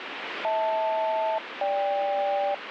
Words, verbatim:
(no speech)